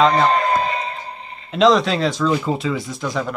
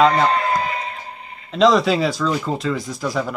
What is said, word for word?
Now, another thing that's really cool too is this does have an